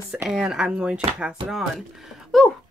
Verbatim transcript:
and I'm going to pass it on. Ooh,